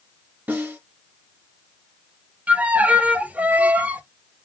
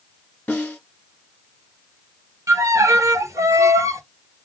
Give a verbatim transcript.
(no speech)